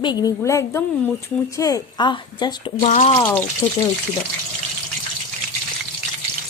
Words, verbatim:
বেগুনিগুলো একদম মুচমুচে, আহ just wow খেতে হয়েছিল।